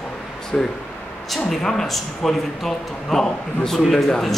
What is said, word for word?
Sì. C'è un legame sul Quali ventotto? No, no, nessun legame.